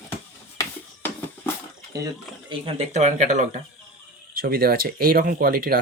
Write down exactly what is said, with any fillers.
এই যে এইখানে দেখতে পারেন ক্যাটালগটা ছবি দেওয়া আছে, এইরকম কোয়ালিটির